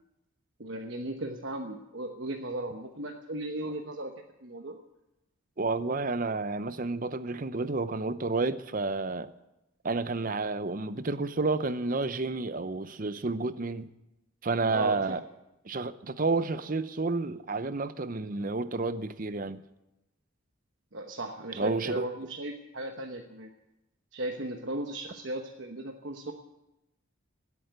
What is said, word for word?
يعني ممكن تفهم و- وجهة نظرهم. ممكن بقى تقول لي ايه وجهة نظرك انت في الموضوع؟ والله انا يعني مثلا بطل بريكنج باد هو كان والتر وايت، فانا كان ع- بيتر كول سول هو كان اللي هو جيمي او س- سول جودمان. اه فانا فعلا. شغ... تطور شخصية سول عجبني اكتر من والتر وايت بكتير يعني. لا، صح، انا او شايف شغ... كده برضه. شايف حاجة تانية كمان. شايف ان ترابط الشخصيات في بيتر كول سول